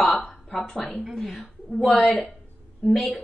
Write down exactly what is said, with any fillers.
Prop, Prop twenty, mm-hmm. would make